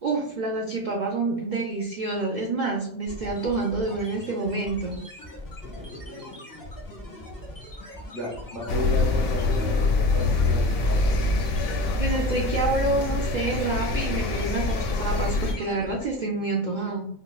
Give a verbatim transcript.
Uf, las salchipapas son deliciosas. Es más, me estoy antojando de una en este momento. Ya, va a pedir Pues estoy que hablo, no sé, rápido y me como unas salchipapas porque la verdad sí estoy muy antojada.